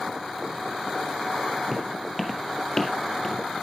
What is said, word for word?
(no speech)